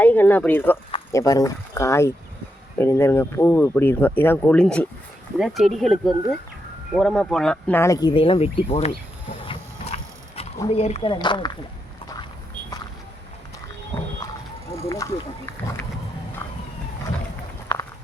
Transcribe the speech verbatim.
காய்கள்லாம் அப்படி இருக்கும். இங்கே பாருங்கள் காய் எழுந்தாருங்க, பூ இப்படி இருக்கும். இதான் கொளிஞ்சி. இதான் செடிகளுக்கு வந்து உரமாக போடலாம். நாளைக்கு இதையெல்லாம் வெட்டி போடணும். இந்த எருக்கலை தான் வைக்கல